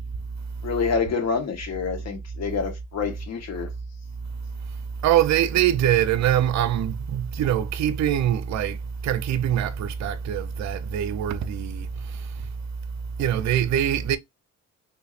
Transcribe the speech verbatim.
really had a good run this year. I think they got a bright future. Oh, they, they did, and um, I'm, you know, keeping, like, kind of keeping that perspective that they were the, you know, they, they, they